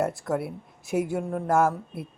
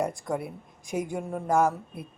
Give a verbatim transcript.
কাজ করেন, সেই জন্য নাম